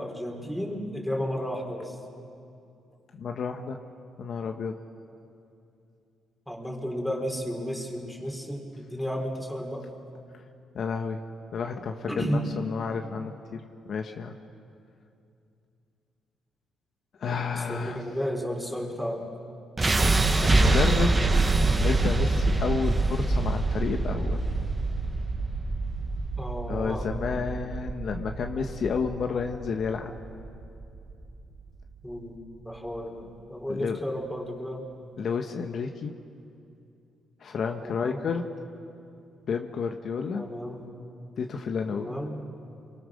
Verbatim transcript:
أرجنتين إجابة مرة واحدة بس. مرة واحدة؟ يا نهار أبيض. عمال تقول لي بقى ميسي وميسي ومش ميسي، اديني يا عم انت سؤال بقى. يا لهوي، الواحد كان فاكر نفسه إن هو عارف عنه كتير. ماشي يا عم. استنيك انا جاهز اهو للسؤال بتاعك. مدرب ادى ميسي أول فرصة مع الفريق الأول. هو اه زمان لما كان ميسي أول مرة ينزل يلعب. مم، ده حوار ده. طب قول لي لو... اختيارات برضه كده. لويس إنريكي، فرانك رايكارد، بيب جوارديولا، تمام تيتو فيلانوفا. تمام